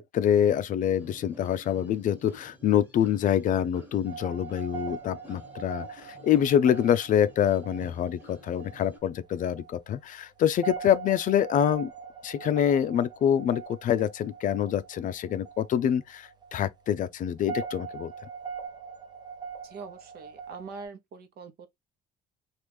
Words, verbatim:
ক্ষেত্রে আসলে দুশ্চিন্তা হওয়া স্বাভাবিক। যেহেতু নতুন জায়গা, নতুন জলবায়ু, তাপমাত্রা এই বিষয়গুলো কিন্তু আসলে একটা মানে হওয়ারই কথা। মানে খারাপ পর্যায়ে একটা যাওয়ারই কথা। তো সেক্ষেত্রে আপনি আসলে আম সেখানে মানে কো মানে কোথায় যাচ্ছেন, কেন যাচ্ছেন? আর সেখানে কতদিন থাকতে যাচ্ছেন? যদি এটা একটু আমাকে বলতেন। জি, অবশ্যই। আমার পরিকল্পনা